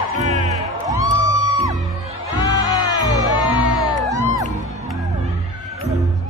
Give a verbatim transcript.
(no speech)